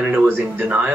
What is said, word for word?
Canada was in denial.